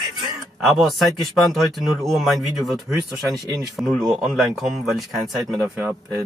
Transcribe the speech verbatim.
Aber seid gespannt, heute null Uhr. Mein Video wird höchstwahrscheinlich eh nicht von null Uhr online kommen, weil ich keine Zeit mehr dafür habe.